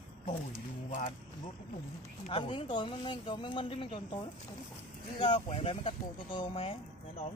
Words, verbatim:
tôi dù bà nó cũng anh tiếng tôi mình mình mình mình đi mình chọn tôi đi ra khỏe về mới cắt tôi tôi tôi mé đón